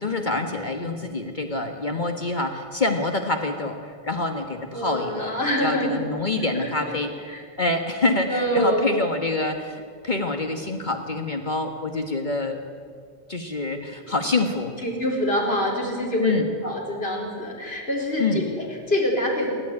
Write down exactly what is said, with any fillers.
都是早上起来用自己的这个研磨机哈，现磨的咖啡豆，然后呢给它泡一个比较这个浓一点的咖啡，哎，然后配上我这个配上我这个新烤的这个面包，我就觉得就是好幸福，挺幸福的哈，就是心情会很好，就这样子。但是这、嗯、这个搭配